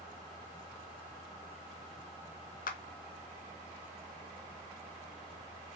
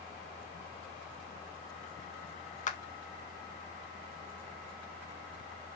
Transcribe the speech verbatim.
(no speech)